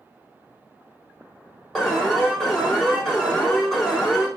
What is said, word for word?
(no speech)